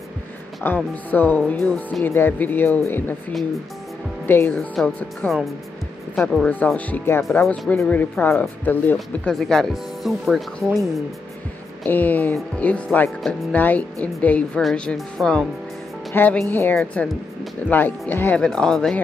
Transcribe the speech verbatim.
Um, so you'll see in that video in a few days or so to come the type of results she got. But I was really, really proud of the lip because it got it super clean. And it's like a night and day version from having hair to like having all the hair